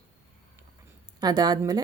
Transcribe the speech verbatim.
ಅದಾದಮೇಲೆ